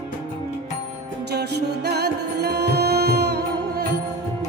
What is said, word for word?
Yashoda Dulal